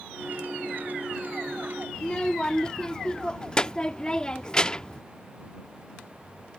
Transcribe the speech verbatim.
No one, because peacocks don't lay eggs.